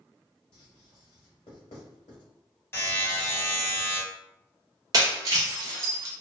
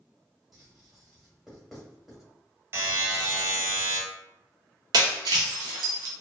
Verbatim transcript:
(no speech)